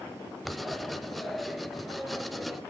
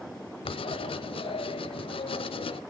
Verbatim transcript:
(no speech)